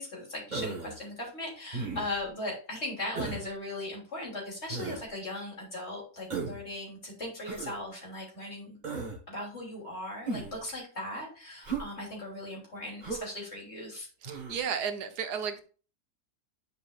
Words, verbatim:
'cause it's like you shouldn't question the government. Uh, but I think that one is a really important book, especially as like a young adult, like learning to think for yourself and like learning about who you are. Like books like that, um, I think are really important, especially for youth. Yeah, and fa- like